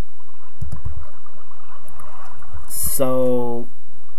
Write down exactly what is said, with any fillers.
So